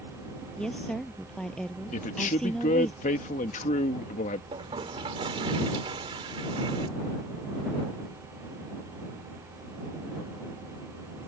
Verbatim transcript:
Yes, sir, replied Edward. If it I should see be no good, reason. faithful, and true, it will have...